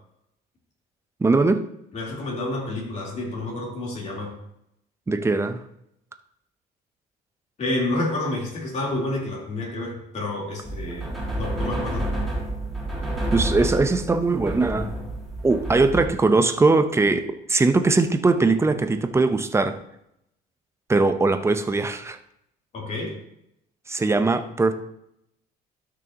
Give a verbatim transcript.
Mande, mande. Me has recomendado una película hace tiempo, no me acuerdo cómo se llama. ¿De qué era? Eh, no recuerdo, me dijiste que estaba muy buena y que la tenía que ver, pero este, no, no me acuerdo. Pues esa, esa está muy buena. Oh, hay otra que conozco que siento que es el tipo de película que a ti te puede gustar, pero o la puedes odiar. Ok. Se llama Per-